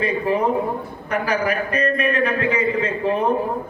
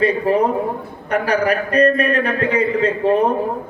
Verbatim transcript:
ತನ್ನ ರಟ್ಟೆ ಮೇಲೆ ನಂಬಿಕೆ ಇಡಬೇಕು.